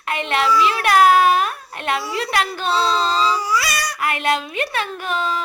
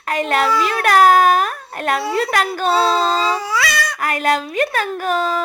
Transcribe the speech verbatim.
I love you, da. I love you, Tangam. I love you, Tangam.